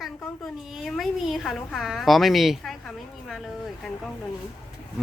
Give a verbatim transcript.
กันกล้องตัวนี้ไม่มีค่ะลูกค้าอ๋อไม่มีใช่ค่ะไม่มีมาเลยกันกล้องตัวนี้